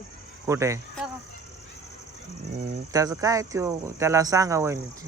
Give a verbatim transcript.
कुठे त्याचं काय त्यो त्याला सांगा वहिनी